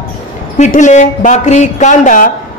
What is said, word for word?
पिठले, भाकरी, कांदा